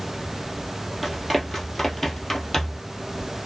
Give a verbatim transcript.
(no speech)